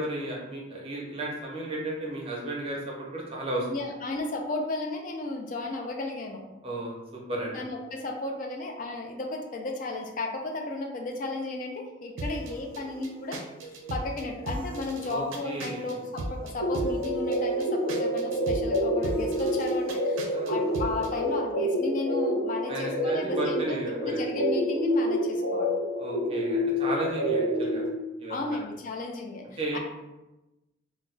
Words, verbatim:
మరి మీ ఇ ఇలాంటి సమయంలో ఏంటంటే మీ హస్బాండ్ గారి సపోర్ట్ కూడా చాలా అవసరం. యాహ్! ఆయన సపోర్ట్ వల్లనే నేను జాయిన్ అవ్వగలిగాను. ఓహ్! సూపర్ అండి. తన ఒక్క సపోర్ట్ వల్లనే ఆహ్, ఇదొక పెద్ద ఛాలెంజ్. కాకపోతే అక్కడున్న పెద్ద ఛాలెంజ్ ఏంటంటే, ఇక్కడ ఏ పనిని కూడా పక్కకి నెట్టు అంటే మనం జాబ్ ఓకే. టైంలో సపో సపోజ్ మీటింగ్ ఉన్న టైంలో సపోజ్ ఏమైనా స్పెషల్‌గా ఒకరు గెస్ట్ వచ్చారు అంటే, అటు ఆ టైంలో ఆ గెస్ట్‌ని నేను మేనేజ్ మేనేజ్ చేసుకోవాలి. చేయడానికి అట్ ద సేమ్ టైమ్ పడిపోయినారు. ఇక్కడ జరిగే మీటింగ్‌ని మేనేజ్ చేసుకోవాలి. ఓకే. అంటే ఛాలెంజింగే యాక్చువల్‌గా ఇవంతా. అవునండి. ఛాలెంజింగే. అంటే